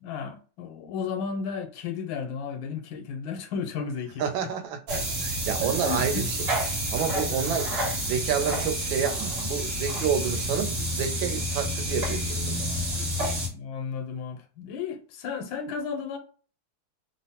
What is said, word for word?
Ha, o o zaman da kedi derdim abi. Benim ke kediler çok çok zeki. Ya onlar ayrı bir şey. Ama bu onlar zekâlar çok şey yapmıyor. Bu zeki olduğunu sanıp zeka taklidi yapıyor. Anladım abi. İyi, sen sen kazandın ha.